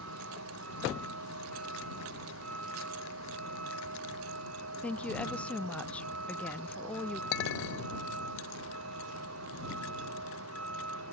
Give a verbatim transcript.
Thank you ever so much again for all you